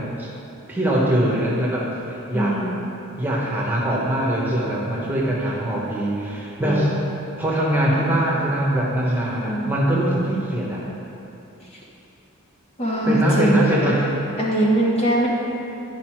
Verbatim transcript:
ที่เราเจอนะแล้วแบบอยากอยากหาทางออกมากเลยรู้สึกแบบมาช่วยกันหาทางออกดีแบบพอทำงานที่บ้านนะแบบนานๆนะมันก็รู้สึกขี้เกียจอ่ะว้าวเป็นนะจริงเป็นนะเป็นนะอันนี้มันแก้